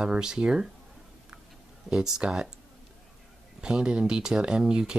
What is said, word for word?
Covers here. It's got painted and detailed M U K